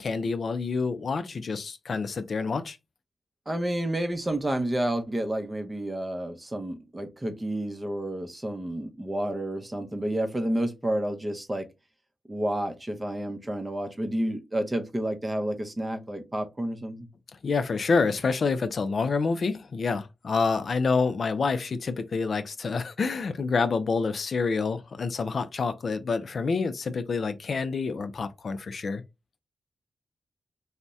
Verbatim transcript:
candy while you watch? You just kinda sit there and watch? I mean, maybe sometimes, yeah, I'll get like maybe uh some like cookies or some water or something. But yeah, for the most part, I'll just like watch if I am trying to watch. But do you uh, typically like to have like a snack, like popcorn or something? Yeah, for sure, especially if it's a longer movie. Yeah. Uh, I know my wife, she typically likes to grab a bowl of cereal and some hot chocolate, but for me, it's typically like candy or popcorn for sure.